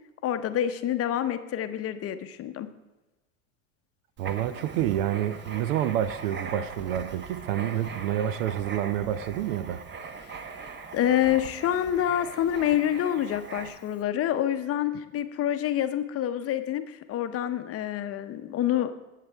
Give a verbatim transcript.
Orada da işini devam ettirebilir diye düşündüm. Vallahi çok iyi. Yani ne zaman başlıyor bu başvurular peki? Sen buna yavaş yavaş hazırlanmaya başladın mı ya da? Ee, şu anda sanırım Eylül'de olacak başvuruları. O yüzden bir proje yazım kılavuzu edinip oradan e, onu